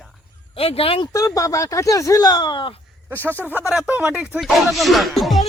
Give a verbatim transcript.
এই গান তোর বাবা কাটেছিল, শ্বশুর ফাদার এত মাটি থুই